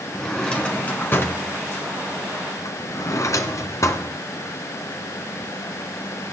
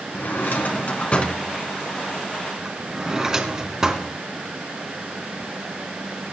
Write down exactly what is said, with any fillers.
(no speech)